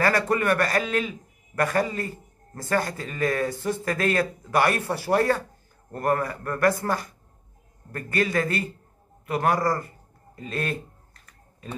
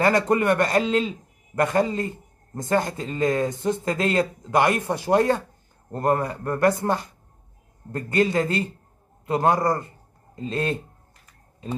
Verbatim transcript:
انا كل ما بقلل بخلي مساحه السوسته ديت ضعيفه شويه، وبسمح بالجلده دي تمرر الايه